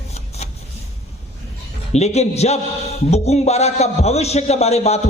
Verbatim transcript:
लेकिन जब बुकुंग बारा का भविष्य के बारे बात